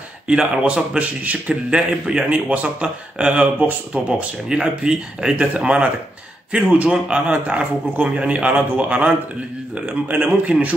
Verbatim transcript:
الى الوسط باش يشكل اللاعب يعني وسط بوكس تو بوكس، يعني يلعب في عده مناطق. في الهجوم الاند تعرفوا كلكم يعني الاند هو الاند، انا ممكن نشوف